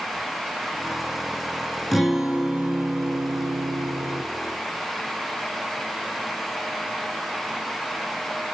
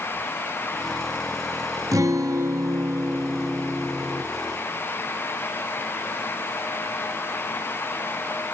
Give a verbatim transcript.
(no speech)